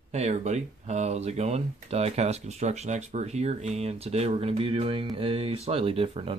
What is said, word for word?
Hey everybody, how's it going? Die-cast construction expert here, and today we're going to be doing a slightly different